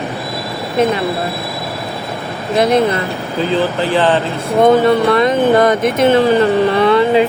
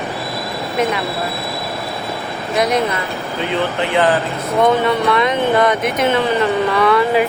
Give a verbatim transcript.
May number. Galing ah. Toyota Yaris. Wow naman. Uh, dito naman naman. May